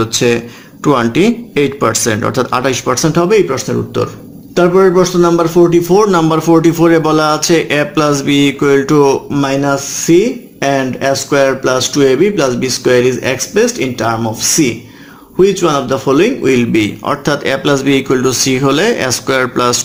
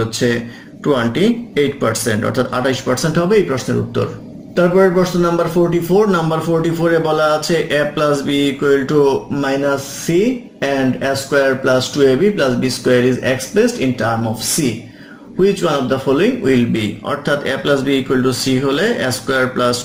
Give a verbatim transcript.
হচ্ছে twenty eight percent, অর্থাৎ আঠাইশ পার্সেন্ট হবে এই প্রশ্নের উত্তর। তারপরের প্রশ্ন number forty four number forty ফোরে বলা আছে এ plus B equal to minus C and a square plus two A B plus B square is expressed in term of C, which one of the following will be, অর্থাৎ এ plus B equal to C হলে এ square plus